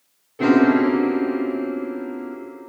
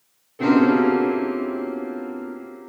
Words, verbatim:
(no speech)